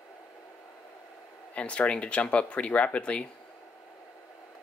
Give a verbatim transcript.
and starting to jump up pretty rapidly.